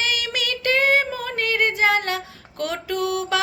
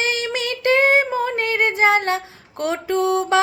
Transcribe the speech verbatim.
মিটে মনের জ্বালা কটু